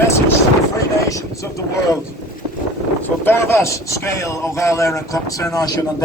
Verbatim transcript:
Message to the free nations of the world. So Barvas scale o gael ar an competition